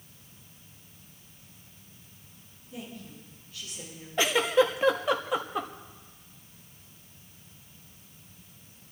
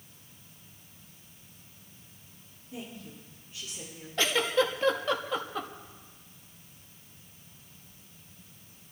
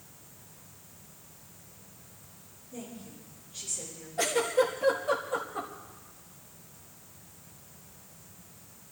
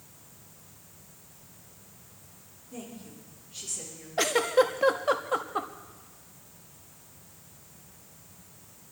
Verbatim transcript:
Thank you, she said wearily.